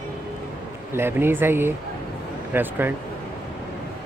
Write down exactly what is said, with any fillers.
Leibniz है ये restaurant.